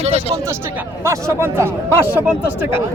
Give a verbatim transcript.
পঞ্চাশ টাকা পাঁচশো পঞ্চাশ পাঁচশো পঞ্চাশ টাকা